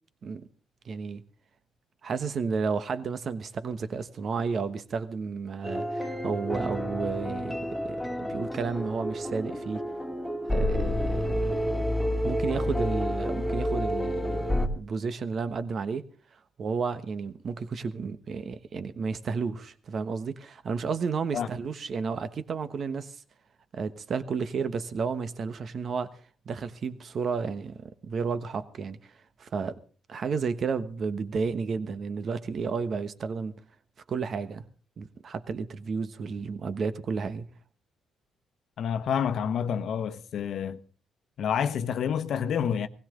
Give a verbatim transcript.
م- يعني حاسس ان لو حد مثلا بيستخدم ذكاء اصطناعي او بيستخدم آه، او او آه، بيقول كلام هو مش صادق فيه، آه، ممكن ياخد ال ممكن ياخد البوزيشن اللي انا مقدم عليه، وهو يعني ممكن يكونش ب- يعني ما يستاهلوش. انت فاهم قصدي؟ انا مش قصدي ان هو ما فاهم. يستاهلوش، يعني هو اكيد طبعا كل الناس آه، تستاهل كل خير، بس لو هو ما يستاهلوش عشان هو دخل فيه بصورة يعني غير وجه حق يعني. فحاجة زي كده ب- بتضايقني جدا، لان دلوقتي الاي اي بقى يستخدم في كل حاجة، حتى الانترفيوز والمقابلات وكل حاجة. انا فاهمك عامة، اه بس آه، لو عايز تستخدمه استخدمه يعني.